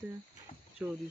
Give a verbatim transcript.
चौबीस